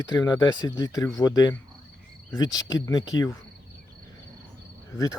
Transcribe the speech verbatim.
літрів на десять літрів води від шкідників, від